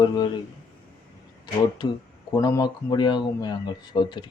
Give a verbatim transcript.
ஒருவரை தொட்டு குணமாக்கும்படியாக உம்மை நாங்கள் ஸ்தோத்திரிக்கிறோம்.